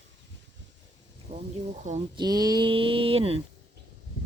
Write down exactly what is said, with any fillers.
ของอยู่ของกิน